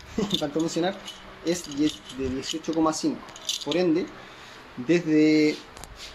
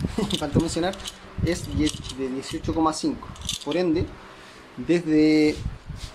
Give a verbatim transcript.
faltó mencionar, es de dieciocho coma cinco. Por ende, desde